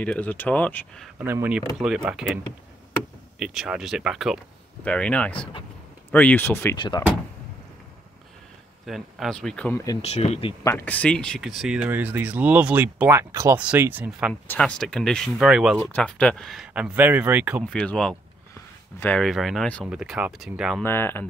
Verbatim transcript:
Need it as a torch, and then when you plug it back in, it charges it back up. Very nice. Very useful feature, that one. Then as we come into the back seats, you can see there is these lovely black cloth seats in fantastic condition, very well looked after, and very, very comfy as well. Very, very nice one with the carpeting down there and